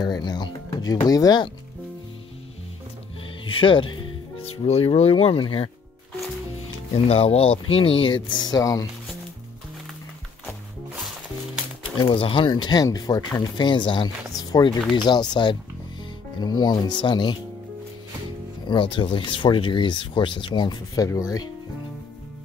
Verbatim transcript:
right now. Would you believe that? You should. It's really, really warm in here. In the Wallapini, it's um, it was one hundred ten before I turned the fans on. It's forty degrees outside and warm and sunny. Relatively, it's forty degrees. Of course, it's warm for February.